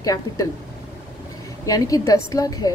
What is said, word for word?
capital यानी कि दस लाख है